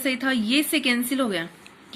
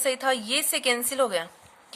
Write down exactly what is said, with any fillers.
सही था, ये से कैंसिल हो गया।